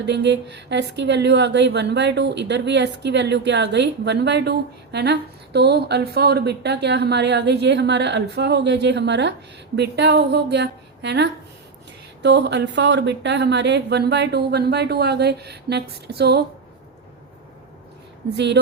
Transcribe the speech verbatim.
देंगे, एस की वैल्यू आ गई वन बाय टू, इधर भी एस की वैल्यू क्या आ गई वन बाय टू, है ना। तो अल्फा और बीटा क्या हमारे आ गई, ये हमारा अल्फा हो गया, ये हमारा बीटा हो गया, है ना। तो अल्फा और बीटा हमारे one by two one by two आ गए। Next so zero